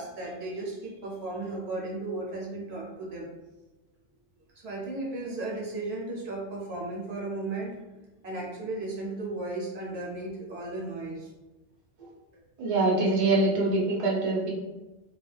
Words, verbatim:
that they just keep performing according to what has been taught to them. So I think it is a decision to stop performing for a moment and actually listen to the voice underneath all the noise. Yeah, it is really too difficult to be